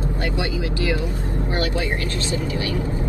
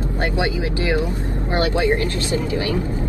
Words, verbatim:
like what you would do or like what you're interested in doing.